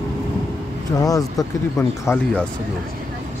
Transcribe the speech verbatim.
जहाज़ तकरीबन खाली आ सॼो।